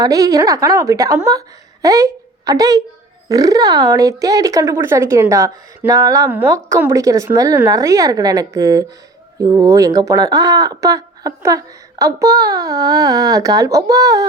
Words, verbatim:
அடே என்னடா காணாம போயிட்டேன் அம்மா. ஏய் அடே இருறா, அவனை தேடி கண்டுபிடிச்சி அடிக்கிறேன்டா. நான்லாம் மோக்கம் பிடிக்கிற ஸ்மெல்லு நிறையா இருக்குடா எனக்கு. ஐயோ எங்கே போனா? ஆ அப்பா அப்பா அப்பா கால் அப்பா.